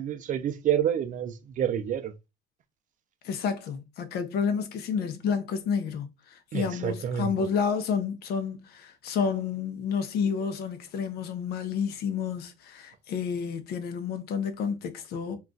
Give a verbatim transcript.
soy de izquierda y uno es guerrillero. Exacto. Acá el problema es que si no es blanco es negro. Y ambos, ambos Exactamente. lados son, son, son nocivos, son extremos, son malísimos, eh, tienen un montón de contexto